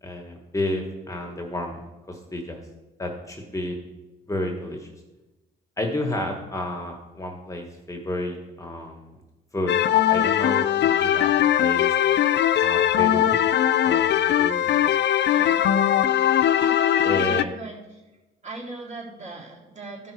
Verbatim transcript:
uh, beef and the warm costillas. That should be very delicious. I do have uh, one place favorite um, food. I don't know if you have taste uh, Peru uh, food. Uh, Yeah, but I know that the that the